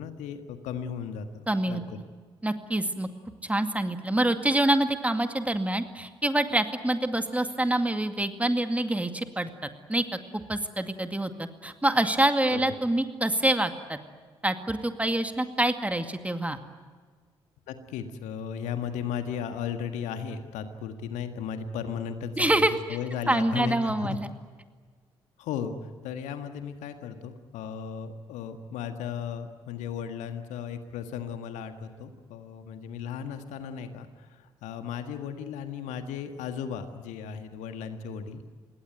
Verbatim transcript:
ना ते अ, कमी होऊन जातं कमी होते. लवकर. नक्कीच. मग खूप छान सांगितलं. मग रोजच्या जेवणामध्ये कामाच्या दरम्यान किंवा ट्रॅफिकमध्ये बसलो असताना मे वे वेगवान निर्णय घ्यायचे पडतात, नाही का? खूपच कधी-कधी होतं. मग अशा वेळेला बरोबर. तुम्ही कसे वागतात? तात्पुरती उपाययोजना काय करायची तेव्हा? नक्कीच. अ, यामध्ये माझी ऑलरेडी आहे तात्पुरती नाही तर माझी पर्मनंटच झाली आहे. सवय झाली आता सांगा नाही ना का? मग मला? हो. तर यामध्ये मी काय करतो अ, अ, माझा म्हणजे वडिलांचा एक प्रसंग मला आठवतो. अ, म्हणजे मी लहान असताना नाही का अ, माझे वडील आणि माझे आजोबा जे आहेत वडिलांचे वडील